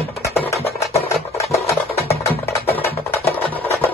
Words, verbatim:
(no speech)